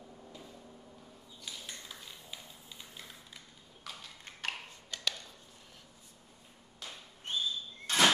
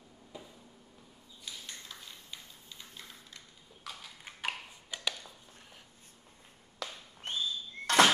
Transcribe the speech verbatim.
(no speech)